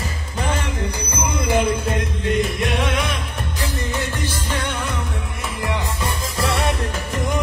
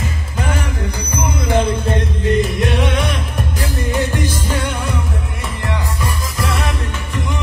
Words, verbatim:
ما تقول الكلية